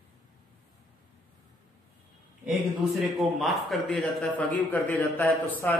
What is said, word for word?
एक दूसरे को माफ कर दिया जाता है, फॉरगिव कर दिया जाता है, तो सारे